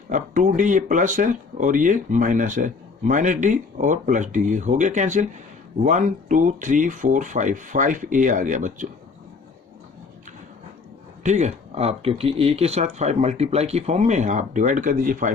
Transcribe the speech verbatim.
अब to D ये plus है और ये माइनस है, माइनस डी और प्लस डी, ये हो गया cancel. One two three four five, five ए आ गया बच्चों, ठीक है। आप क्योंकि ए के साथ फाइव मल्टीप्लाई की फॉर्म में आप डिवाइड कर दीजिए, फाइव